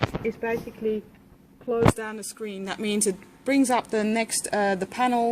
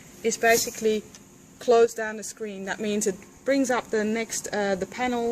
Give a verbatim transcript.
is basically close down the screen. That means it brings up the next uh, the panel